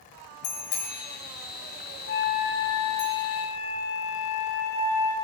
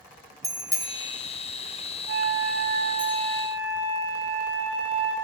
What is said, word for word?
(no speech)